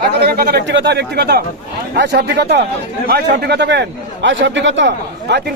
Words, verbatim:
ব্যক্তিগত ব্যক্তিগত আর সবটি কত আর সবটি কত বেন আর সবটি কত আর